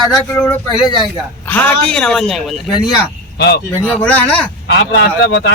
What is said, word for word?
आधा किलोमीटर पहले जाएगा। हाँ ठीक है ना, बन जाएगा बन जाएगा। बेनिया बेनिया बोला है ना, आप रास्ता बता